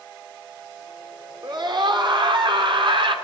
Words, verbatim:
(no speech)